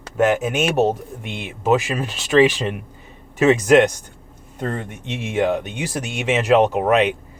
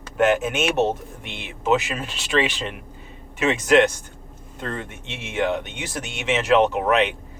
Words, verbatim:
that enabled the Bush administration to exist through the uh, the use of the evangelical right